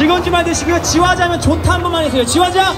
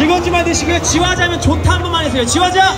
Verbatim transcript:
즐거운 주말 되시고요. 지화자면 좋다 한 번만 해주세요. 지화자!